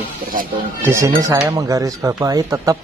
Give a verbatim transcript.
Tergantung. Di sini saya menggarisbawahi tetap